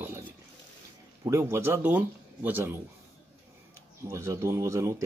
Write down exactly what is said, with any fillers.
पुढे वजा दोन वजा नऊ, वजा दोन वजा नऊ